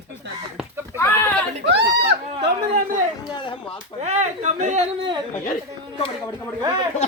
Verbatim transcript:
తొమ్మిది ఎనిమిది ఏ తొమ్మిది ఎనిమిది కబడ్డీ కబడ్డీ కబడ్డీ